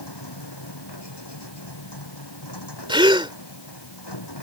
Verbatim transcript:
(no speech)